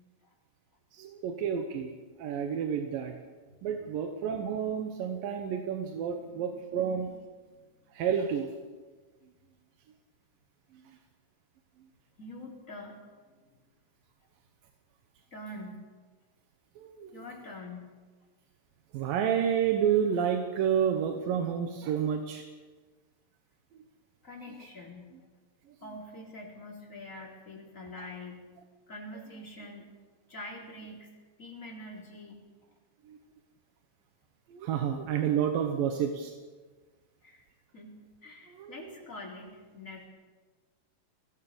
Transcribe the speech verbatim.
Okay, okay, I agree with that. But work from home sometimes becomes work work from hell too. You tu- turn. Your turn. Why do you like uh, work from home so much? Connection. Office atmosphere feels alive. Conversation, chai breaks, team energy. Haha, and a lot of gossips. Let's call it net